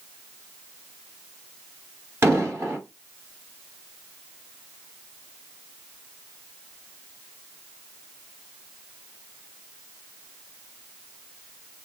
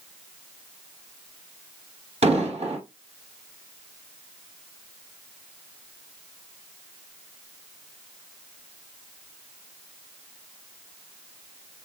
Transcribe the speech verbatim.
(no speech)